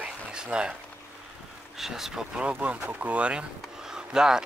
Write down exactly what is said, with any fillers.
Не знаю. Сейчас попробуем, поговорим. Да,